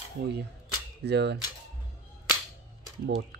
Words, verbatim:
ui giờ bột